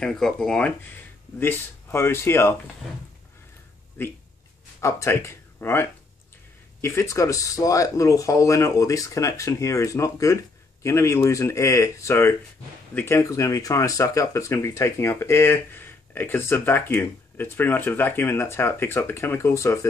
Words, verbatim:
chemical up the line. This hose here, the uptake, right? If it's got a slight little hole in it, or this connection here is not good, you're going to be losing air. So the chemical's going to be trying to suck up, it's going to be taking up air, because it's a vacuum. It's pretty much a vacuum, and that's how it picks up the chemical. So if there's